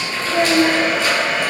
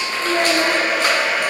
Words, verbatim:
Yeah.